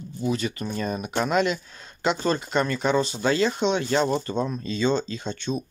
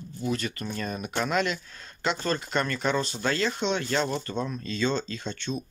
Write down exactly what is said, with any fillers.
будет у меня на канале. Как только ко мне кароса доехала, я вот вам ее и хочу